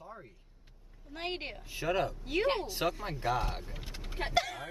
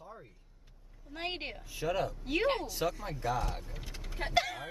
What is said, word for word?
Sorry. Well, now you do. Shut up. You. Suck my gog.